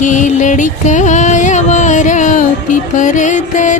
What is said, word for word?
ये लड़का आवारा पीपर तर